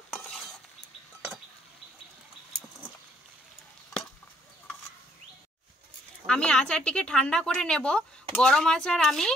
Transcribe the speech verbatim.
আমি আচারটিকে ঠান্ডা করে নেব। গরম আচার আমি